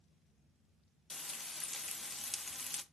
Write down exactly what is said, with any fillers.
(no speech)